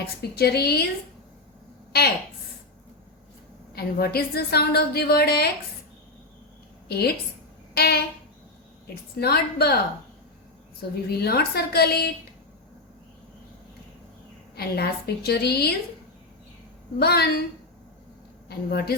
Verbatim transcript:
Next picture is X. And what is the sound of the word X? It's A. It's not B. So we will not circle it. And last picture is bun. And what is